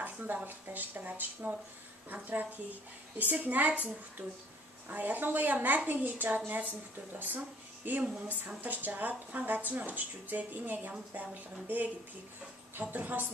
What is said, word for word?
албан байгууллагад ажилладаг ажилтнууд контракт хийх, эсвэл найз нөхдүүд а ялангуяа маппинг хийж байгаа найз нөхдүүд болсон ийм хүмүүс хамтарч байгаа тухайн газар нь очиж үзээд энэ яг ямар байгууллага юм бэ гэдгийг тодорхойлсон